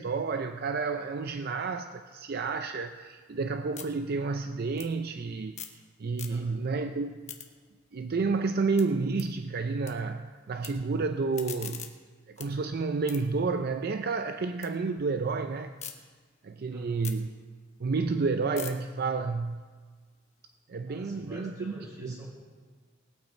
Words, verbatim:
história, o cara é um ginasta que se acha e daqui a pouco ele tem um acidente e, e, né, e, tem, e tem uma questão meio mística ali na, na figura do... é como se fosse um mentor, né? Bem aquela, aquele caminho do herói, né? Aquele... o mito do herói, né? Que fala... é bem... Nossa, bem